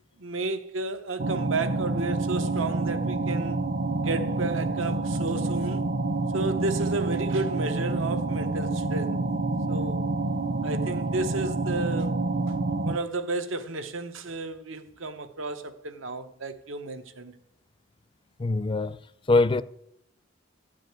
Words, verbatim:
make uh, a comeback, or we are so strong that we can get back up so soon. So this is a very good measure of mental strength. So I think this is the one of the best definitions uh, we've come across up till now, like you mentioned. Mm, yeah. So it is